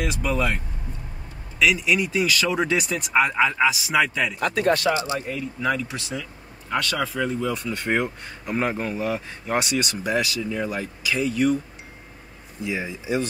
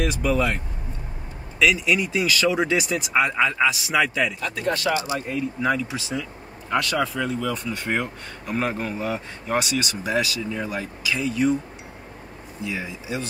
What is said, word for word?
is, but like in anything shoulder distance, I, I I sniped at it. I think I shot like eighty, ninety percent. I shot fairly well from the field. I'm not gonna lie. Y'all see some bad shit in there, like K U. Yeah, it was.